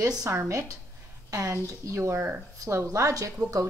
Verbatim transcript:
disarm it, and your flow logic will go